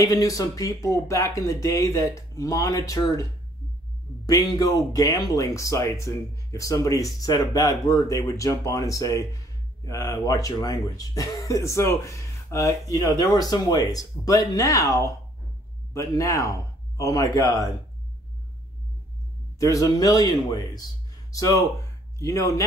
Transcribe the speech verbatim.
I even knew some people back in the day that monitored bingo gambling sites, and if somebody said a bad word, they would jump on and say, uh, watch your language. So, uh, you know, there were some ways. But now, but now, oh my God, there's a million ways. So, you know, now